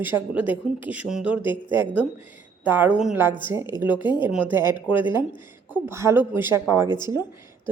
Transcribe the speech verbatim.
শাকগুলো দেখুন কি সুন্দর দেখতে, একদম দারুণ লাগছে। এগুলোকে এর মধ্যে অ্যাড করে দিলাম। খুব ভালো পুঁই শাক পাওয়া গেছিলো।